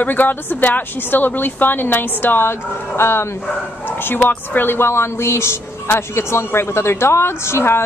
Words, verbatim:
But regardless of that, she's still a really fun and nice dog. Um, she walks fairly well on leash. Uh, she gets along great with other dogs. She has